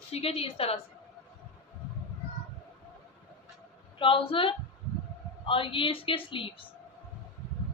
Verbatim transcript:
ठीक है जी। इस तरह से ट्राउज़र और ये इसके स्लीव्स।